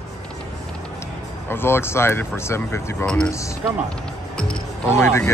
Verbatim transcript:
I was all excited for seven fifty bonus. Come on. Only oh. to get